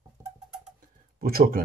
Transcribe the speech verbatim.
Bu çok önemli.